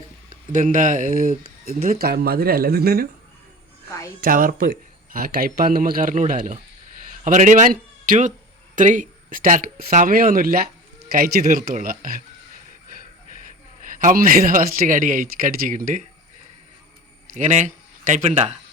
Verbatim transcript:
ഇതെന്താ ഇത് മധുരമല്ല ഇതിന്നു ചവർപ്പ് ആ കയ്പാന്ന് നമുക്ക് അറിഞ്ഞുകൂടാലോ. അപ്പോൾ ready one two three start. സമയമൊന്നുമില്ല, കഴിച്ച് തീർത്തോളാം. അമ്മ ഇതാ ഫസ്റ്റ് കടി കഴിച്ച് കടിച്ചിട്ടുണ്ട്. എങ്ങനെ കയ്പുണ്ടാ?